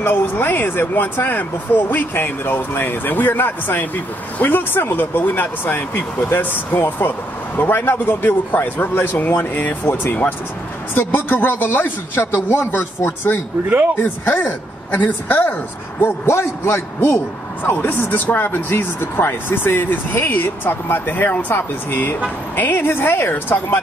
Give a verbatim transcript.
those lands at one time before we came to those lands, and we are not the same people. We look similar, but we're not the same people, but that's going further. But right now we're going to deal with Christ. Revelation one and fourteen. Watch this. It's the book of Revelation, chapter one, verse fourteen. Bring it up. His head and his hairs were white like wool. So this is describing Jesus the Christ. He said his head, talking about the hair on top of his head, and his hairs, talking about